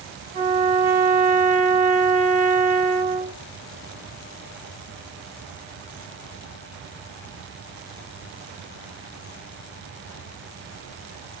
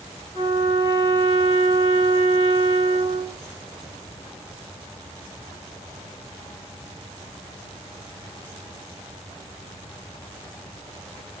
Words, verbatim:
(no speech)